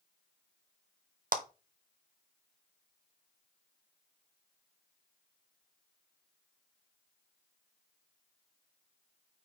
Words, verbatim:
(no speech)